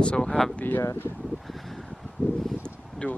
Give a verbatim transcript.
also have the uh, dual